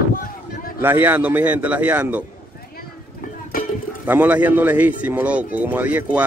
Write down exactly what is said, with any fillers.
Lajeando, mi gente, lajeando. Estamos lajeando lejísimo, loco, como a diez cuadras.